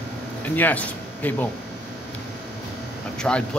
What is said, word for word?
And yes, people, I've tried